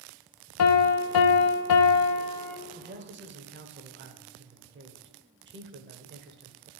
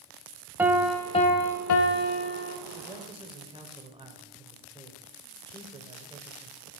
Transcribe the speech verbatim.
As long as there's a capital I in the table, please put that in